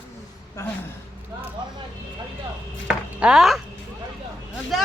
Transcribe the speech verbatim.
হ্যাঁ